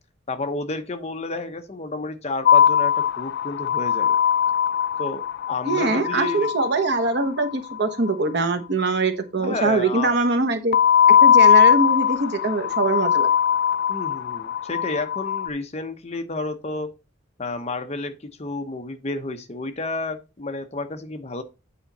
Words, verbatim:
তারপর ওদেরকে বললে দেখা গেছে মোটামুটি চার পাঁচ জনের একটা গ্রুপ কিন্তু হয়ে যাবে। তো আমরা হ্যাঁ, যদি আসলে সবাই আলাদা-আলাদা কিছু পছন্দ করবে। আমার আমার এটা তো হ্যাঁ, স্বাভাবিক। কিন্তু আ আমার মনে হয় যে একটা জেনারেল মুভি দেখে যেটা হ সবার মজা লাগে। হুম, হুম, হুম। সেটাই। এখন রিসেন্টলি ধরো তো আ মার্ভেলের কিছু মুভি বের হইছে। ওইটা মানে তোমার কাছে কি ভাল